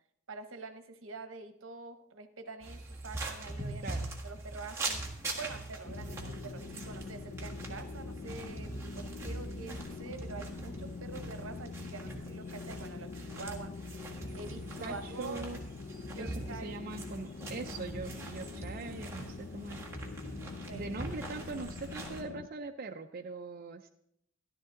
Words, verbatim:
para hacer las necesidades y todos respetan eso, sacan ahí, oyen, los perros hacen, bueno, perros grandes, perros chicos, no sé, cerca de mi casa, no sé por qué o qué, no sé, pero hay muchos perros de raza chica, no sé si los cachan, bueno, los chihuahuas, he visto a todos. Yo sé que se llaman como eso, yo, yo trae, no sé cómo es. De nombre tanto, no sé tanto de raza de perro, pero